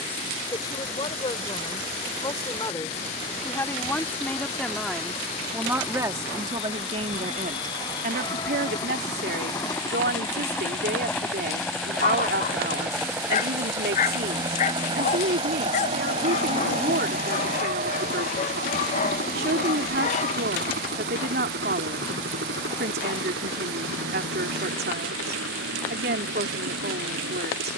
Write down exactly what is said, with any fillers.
But she was one of those women, mostly mothers, who having once made up their minds, will not rest until they have gained their end, and are prepared if necessary, to go on insisting day after day, and hour after hour, and even to make scenes, and believe me, they are reaping the reward of their betrayal of the virgin. Show them the path to glory, but they did not follow it, Prince Andrew continued, after a short silence, again quoting Napoleon's words.